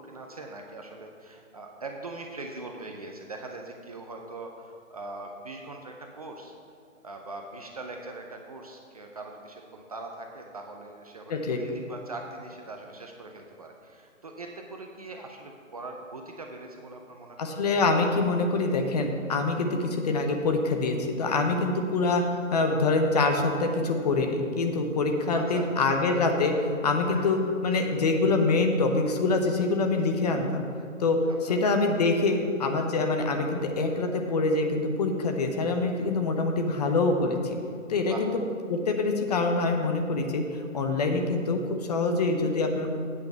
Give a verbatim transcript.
কঠিন আছে নাকি আসলে আ একদমই ফ্লেক্সিবল হয়ে গিয়েছে? দেখা যায় যে কেউ হয়তো আ বিশ ঘন্টার একটা কোর্স আ বা বিশ টা লেকচারের একটা কোর্স কে কারো যদি সেরকম তাড়া থাকে তাহলে সে এটা হয়তো ঠিক। তিন দিন বা চার দিনে সেটা আসলে শেষ করে ফেলতে পারে। তো এতে করে কি আসলে পড়ার গতিটা বেড়েছে বলে আপনার মনে হয়? আসলে আমি কি মনে করি দেখেন, আমি কিন্তু কিছুদিন আগে পরীক্ষা দিয়েছি। তো আমি কিন্তু পুরা আ ধরেন চার সপ্তাহ কিছু পড়িনি। কিন্তু পরীক্ষার দিন আচ্ছা, আগের রাতে আমি কিন্তু মানে যেগুলো মেইন টপিকস গুলো আছে সেগুলো আমি লিখে আনতাম। তো আচ্ছা, সেটা আমি দেখে আমার যে মানে আমি কিন্তু এক রাতে পড়ে যেয়ে কিন্তু পরীক্ষা দিয়েছি। আর আমি কিন্তু মোটামুটি ভালোও করেছি। তো এটা বাহ! কিন্তু করতে পেরেছি কারণ আমি মনে করি যে অনলাইনে কিন্তু খুব সহজেই যদি আপনার